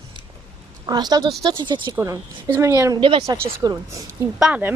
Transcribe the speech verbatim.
A stalo to sto třicet tři korun. My jsme měli jenom devadesát šest korun. Tím pádem